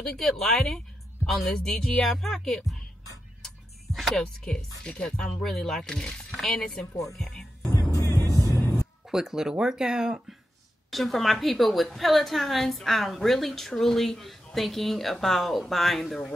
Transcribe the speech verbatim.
Really good lighting on this D J I Pocket. Chef's kiss, because I'm really liking this, and it's in four K. Quick little workout. For my people with Pelotons, I'm really truly thinking about buying the